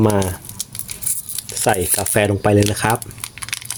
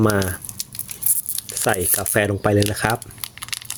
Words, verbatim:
มาใส่กาแฟลงไปเลยนะครับ